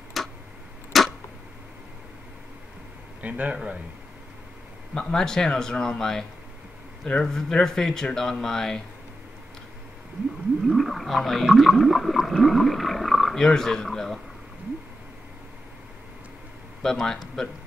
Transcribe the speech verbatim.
Ain't that right? My, my channels are on my, they're they're featured on my, on my YouTube. Yours isn't though. But my, but